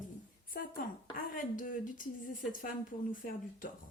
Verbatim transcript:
dit, Satan, arrête d'utiliser cette femme pour nous faire du tort.